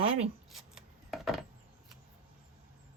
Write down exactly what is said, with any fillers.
Mary.